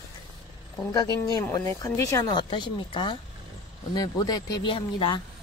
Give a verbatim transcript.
공덕이님 오늘 컨디션은 어떠십니까? 오늘 모델 데뷔합니다.